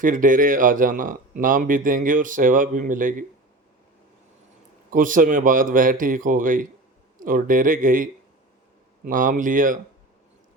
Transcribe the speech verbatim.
फिर डेरे आ जाना, नाम भी देंगे और सेवा भी मिलेगी। कुछ समय बाद वह ठीक हो गई और डेरे गई, नाम लिया